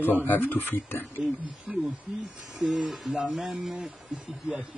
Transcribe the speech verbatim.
from earth to feed them.